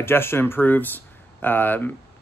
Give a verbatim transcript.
digestion improves, um,